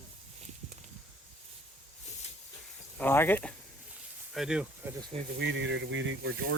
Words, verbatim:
I like it? I do. I just need the weed eater to weed eat where George